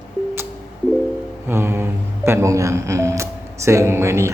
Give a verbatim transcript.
อืมเพื่อนบ่งหยังอืมซึ่งมื้อนี้